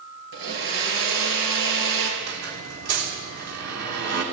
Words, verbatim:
(no speech)